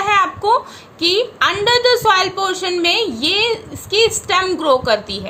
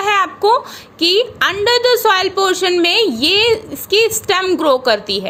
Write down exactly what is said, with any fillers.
है आपको कि अंडर द सॉइल पोर्शन में ये इसकी स्टेम ग्रो करती है,